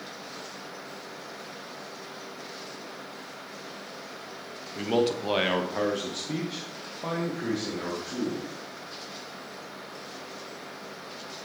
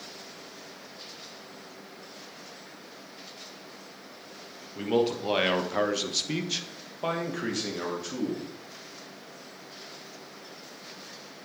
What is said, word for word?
We multiply our powers of speech by increasing our tooling.